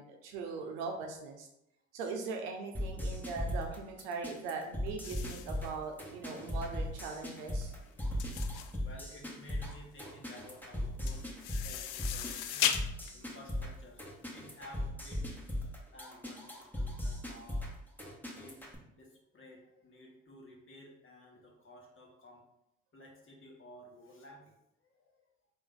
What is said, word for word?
through robustness. So, is there anything in the documentary that made you think about, you know, modern challenges? Well, it made me think about our own health infrastructure. We have been landmarks that have in desperate need to repair, and the cost of complexity or overlapping.